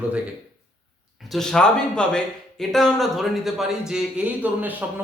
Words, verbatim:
থেকে। তো স্বাভাবিকভাবে এটা আমরা ধরে নিতে পারি যে এই তরুণের স্বপ্ন